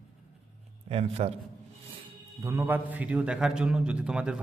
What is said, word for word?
Answer. ধন্যবাদ video দেখার জন্য। যদি তোমাদের